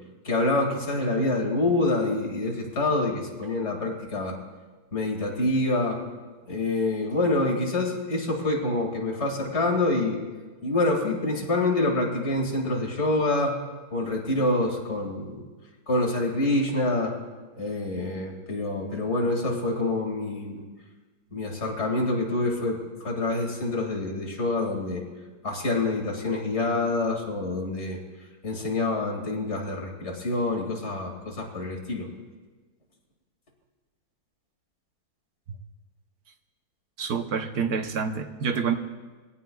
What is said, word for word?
que hablaba quizás de la vida del Buda y, y de ese estado, de que se ponía en la práctica meditativa. Eh, bueno, y quizás eso fue como que me fue acercando y, y bueno, fui, principalmente lo practiqué en centros de yoga o en retiros con, con los Hare Krishna, eh, pero, pero bueno, eso fue como mi, mi acercamiento que tuve, fue, fue a través de centros de, de yoga donde hacían meditaciones guiadas o donde enseñaban técnicas de respiración y cosas, cosas por el estilo. Súper, qué interesante. Yo te cuento